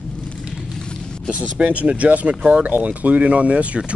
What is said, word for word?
The suspension adjustment card, I'll include in on this your